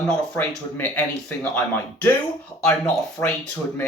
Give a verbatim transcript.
I'm not afraid to admit anything that I might do. I'm not afraid to admit